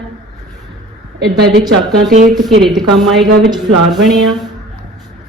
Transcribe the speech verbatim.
ਇਦਾਂ ਦੇ ਚਾਕਾਂ ਤੇ ਤੇ ਘੇਰੇ ਤੇ ਕੰਮ ਆਏਗਾ। ਵਿੱਚ ਫਲਾਰ ਬਣੇ ਆ